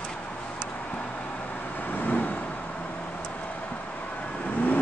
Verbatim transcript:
(no speech)